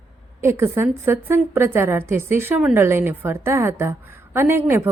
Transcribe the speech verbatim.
એક સંત સત્સંગ પ્રચારાર્થે શિષ્ય મંડળ લઈને ફરતા હતા. અનેકને